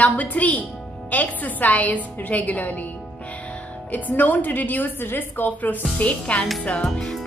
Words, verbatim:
Number three, exercise regularly. It's known to reduce the risk of prostate cancer